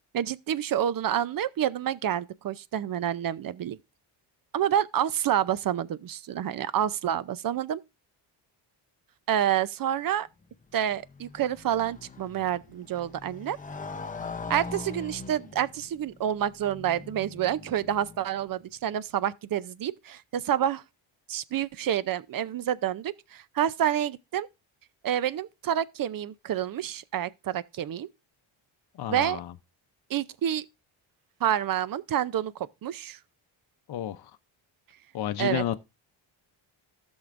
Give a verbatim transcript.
Ya ciddi bir şey olduğunu anlayıp yanıma geldi, koştu hemen annemle birlikte. Ama ben asla basamadım üstüne, hani asla basamadım. Ee, sonra işte yukarı falan çıkmama yardımcı oldu annem. Ertesi gün işte ertesi gün olmak zorundaydı mecburen. Köyde hastane olmadığı için annem sabah gideriz deyip de sabah büyük şehirde evimize döndük. Hastaneye gittim. Ee, benim tarak kemiğim kırılmış. Ayak tarak kemiğim. Ve Aa, iki parmağımın tendonu kopmuş. oh. O acıyla Evet. anlat.